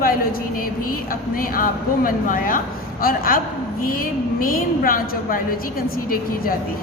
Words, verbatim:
Biology ने भी अपने आप को मनवाया और अब ये main branch of biology consider की जाती है।